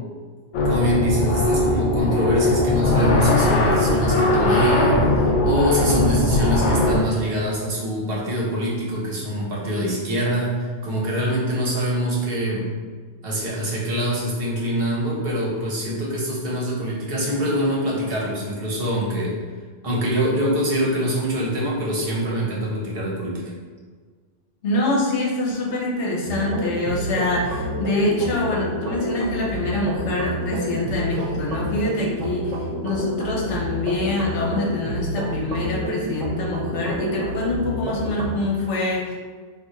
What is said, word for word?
como bien dices, estas como controversias que no sabemos si son, son las que tomaría o si son decisiones que están más ligadas a su partido político, que es un partido de izquierda, como que realmente no sabemos qué, hacia, hacia qué lado se está inclinando, pero pues siento que estos temas de política siempre es bueno platicarlos, incluso aunque, aunque yo, yo considero que no sé mucho del tema, pero siempre me encanta platicar de política. No, sí, esto es súper interesante. O sea, de hecho, bueno, tú mencionaste la primera mujer presidenta de México, ¿no? Fíjate aquí, nosotros también acabamos de tener nuestra primera presidenta mujer y te cuento un poco más o menos cómo fue